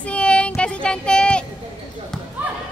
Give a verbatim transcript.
Kasih cantik.